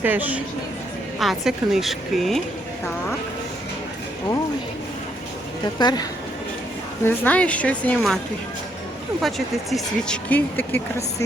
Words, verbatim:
Теж, а, це книжки, так. Ой, тепер не знаю, що знімати. Ну, бачите, ці свічки такі красиві.